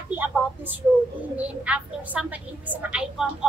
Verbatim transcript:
About this role named after somebody who's an icon